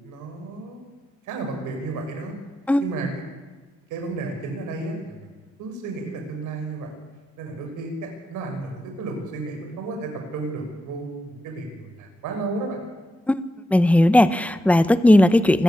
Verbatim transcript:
Nó khá là bận bịu như vậy đó. Nhưng Ừm. mà cái cái vấn đề chính ở đây á là mình cứ suy nghĩ về tương lai như vậy, nên là đôi khi cái nó ảnh hưởng tới cái luồng suy nghĩ, mình không có thể tập trung được vô một cái việc mà mình làm quá lâu đó bạn. Ừm, mình hiểu nè, và tất nhiên là cái chuyện